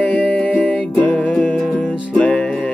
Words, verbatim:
Angus